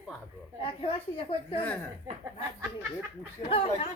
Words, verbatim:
পাগল একেবারে সিজা করতে হবে